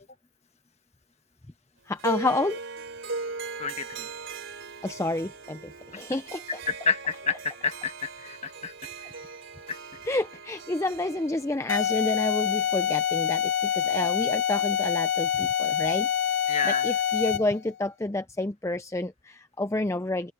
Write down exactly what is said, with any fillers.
H- uh, how old? twenty-three. Oh, sorry, twenty-three. Because sometimes I'm just gonna answer and then I will be forgetting that it's because uh, we are talking to a lot of people, right? But Yeah. if you're going to talk to that same person over and over again,